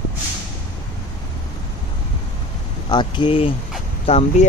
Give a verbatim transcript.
Aquí también